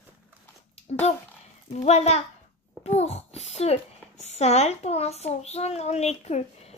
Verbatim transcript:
Donc, voilà pour ce salle. Pour l'instant, je n'en ai que